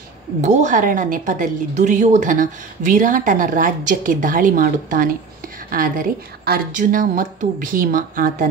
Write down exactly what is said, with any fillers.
ಗೋಹರಣ ನೆಪದಲ್ಲಿ ದುರ್ಯೋಧನ ವಿರಾಟನ ರಾಜ್ಯಕ್ಕೆ ದಾಳಿ ಮಾಡುತ್ತಾನೆ. ಆದರೆ ಅರ್ಜುನ ಮತ್ತು ಭೀಮ ಆತನ